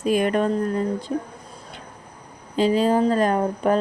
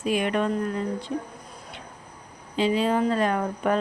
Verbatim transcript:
ఏడు వందల నుంచి ఎనిమిది వందల యాభై రూపాయలు